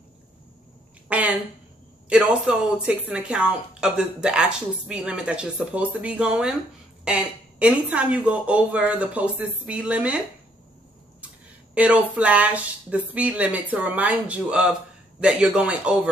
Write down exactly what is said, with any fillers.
And it also takes into account of the, the actual speed limit that you're supposed to be going. And anytime you go over the posted speed limit, it'll flash the speed limit to remind you of that you're going over.